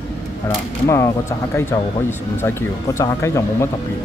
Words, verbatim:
係啦，咁啊個炸雞就可以唔使叫，個炸雞就冇乜特別。